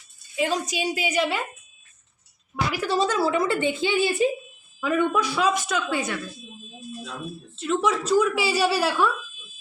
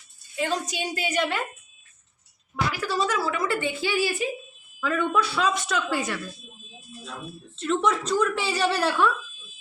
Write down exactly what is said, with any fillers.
এরকম চেন পেয়ে যাবে। বাকি তো তোমাদের মোটামুটি দেখিয়ে দিয়েছি, মানে রূপোর সব স্টক পেয়ে যাবে। রূপোর চূড় পেয়ে যাবে, দেখো